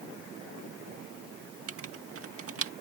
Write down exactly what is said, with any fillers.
(no speech)